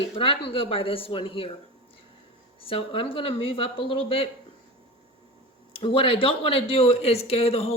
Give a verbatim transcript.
but I can go by this one here. So I'm going to move up a little bit. What I don't want to do is go the whole